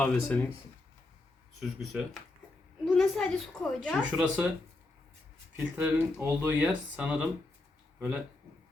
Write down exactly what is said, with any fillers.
Kahvesinin süzgüsü. Buna sadece su koyacağız. Şimdi şurası filtrenin olduğu yer sanırım böyle